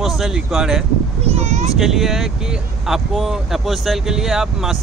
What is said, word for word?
apostle required है, तो उसके लिए है कि आपको अपोस्टल के लिए आप